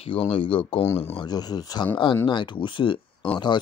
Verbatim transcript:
提供了一个功能啊，就是长按耐图示啊，它会